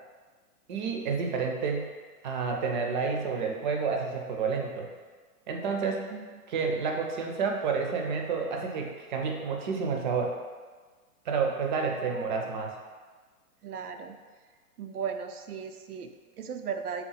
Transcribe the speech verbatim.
y es diferente a tenerla ahí sobre el fuego, así sea fuego lento. Entonces, que la cocción sea por ese método hace que, que cambie muchísimo el sabor. Pero pues dale, te demoras más. Claro. Bueno, sí, sí, eso es verdad.